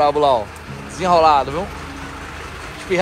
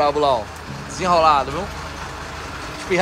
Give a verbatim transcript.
Tábua lá, ó, desenrolada, viu?